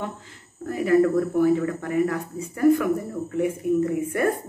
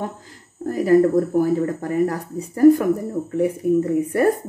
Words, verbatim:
രണ്ട് ഒരു പോയിന്റ് ഇവിടെ പറയേണ്ട, as distance from the nucleus increases